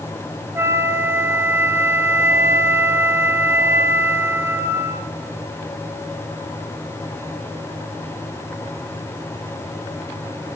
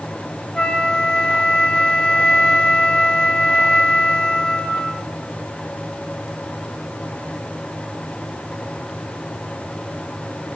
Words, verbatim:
(no speech)